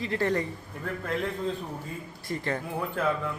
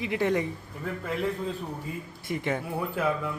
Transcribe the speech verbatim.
ਕੀ detail ਹੈ ਜੀ? ਇਹਦੇ ਪਹਿਲੇ ਸੂਏ ਸੂਗੀ, ਠੀਕ ਹੈ, ਮੂੰਹੋਂ ਚਾਰ ਦੰਦ